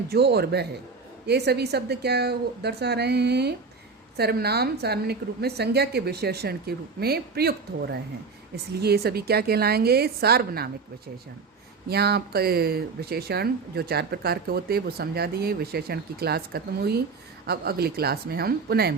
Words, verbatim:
जो और ब है, ये सभी शब्द क्या दर्शा रहे हैं? सर्वनाम सार्वजनिक रूप में संज्ञा के विशेषण के रूप में प्रयुक्त हो रहे हैं, इसलिए ये सभी क्या कहलाएंगे? सार्वनामिक विशेषण। यहाँ आपका विशेषण जो चार प्रकार के होते हैं वो समझा दिए। विशेषण की क्लास खत्म हुई, अब अगली क्लास में हम पुनः